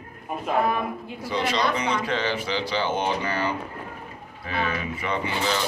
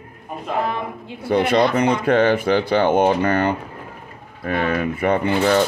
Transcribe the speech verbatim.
I'm sorry. Um, you can so shopping with cash, that's outlawed now. And um, shopping without